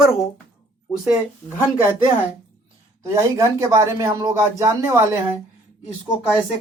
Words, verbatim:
पर हो उसे घन कहते हैं। तो यही घन के बारे में हम लोग आज जानने वाले हैं। इसको कैसे